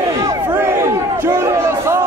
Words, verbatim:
Free Julian Assange!